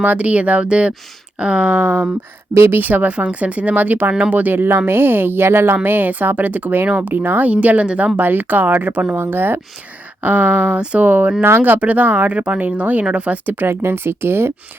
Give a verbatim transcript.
மாதிரி ஏதாவது baby shower functions இந்த மாதிரி பண்ணும்போது எல்லாமே இலெல்லாமே சாப்பிட்றதுக்கு வேணும் அப்படின்னா இந்தியாவிலேருந்து தான் பல்காக ஆர்டர் பண்ணுவாங்க. ஸோ நாங்கள் அப்படி தான் ஆர்டர் பண்ணியிருந்தோம் என்னோடய ஃபஸ்ட்டு ப்ரெக்னென்சிக்கு.